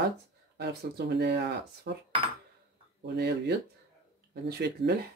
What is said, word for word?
انا فصلتهم هنايا صفر وهنايا الابيض. عندنا شويه الملح